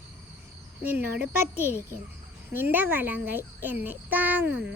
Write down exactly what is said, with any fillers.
നിന്നോട് പറ്റിയിരിക്കുന്നു. നിന്റെ വലങ്കൈ എന്നെ താങ്ങുന്നു.